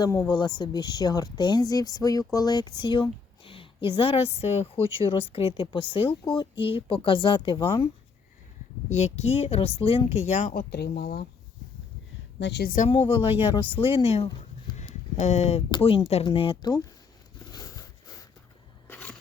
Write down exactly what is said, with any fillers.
Замовила собі ще гортензії в свою колекцію. І зараз хочу розкрити посилку і показати вам, які рослинки я отримала. Значить, замовила я рослини е, по інтернету.